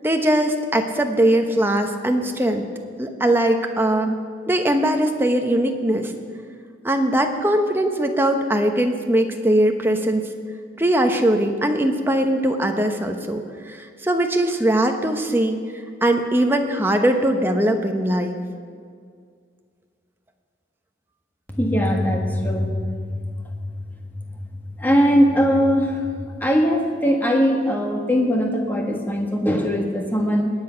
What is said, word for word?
They just accept their flaws and strength, like uh, they embrace their uniqueness. And that confidence without arrogance makes their presence reassuring and inspiring to others also. So, which is rare to see and even harder to develop in life. Yeah, that's true. And uh, I have th- I uh, think one of the quietest signs of mature is that someone